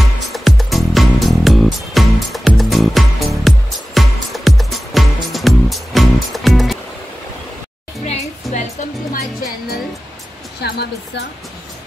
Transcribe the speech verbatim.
Friends, welcome to my channel Shyama Bissa.